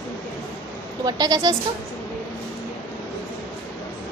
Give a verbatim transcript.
दुपट्टा कैसा है इसका?